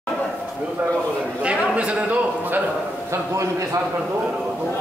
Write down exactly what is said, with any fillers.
एक में से दे दो सर, सर दो इनके साथ कर दो।